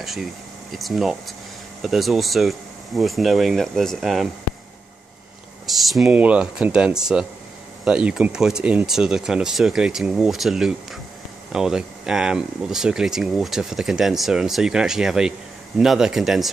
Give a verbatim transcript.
actually it's not. But there's also worth knowing that there's um, a smaller condenser that you can put into the kind of circulating water loop, or the um, or the circulating water for the condenser, and so you can actually have a, another condenser